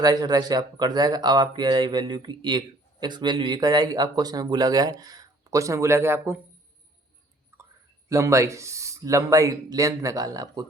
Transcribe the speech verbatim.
Right side right से आपका cut जाएगा। अब आपकी आ जाएगी वैल्यू की एक, एक्स वैल्यू एक आ जाएगी। अब क्वेश्चन में बोला गया है, क्वेश्चन में बोला गया आपको लंबाई लंबाई लेंथ निकालना आपको,